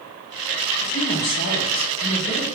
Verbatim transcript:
Few more sales and a bit of